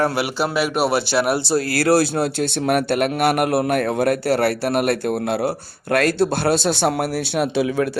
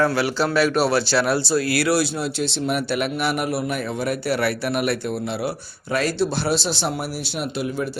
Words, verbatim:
Welcome back to our channel. So ఈ రోజున వచ్చేసి మన తెలంగాణలో ఉన్న ఎవరైతే రైతన్నలు అయితే ఉన్నారో రైతు భరోసా సంబంధించిన తొలి విడత